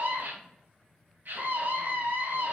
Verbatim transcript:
(no speech)